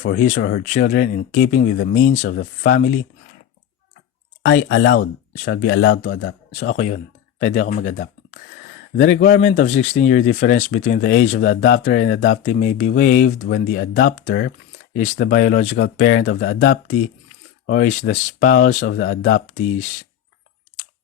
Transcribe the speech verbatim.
for his or her children in keeping with the means of the family ay allowed, shall be allowed to adopt. So ako yun, pwede ako mag-adopt. The requirement of sixteen year difference between the age of the adopter and adoptee may be waived when the adopter is the biological parent of the adoptee or is the spouse of the adoptee's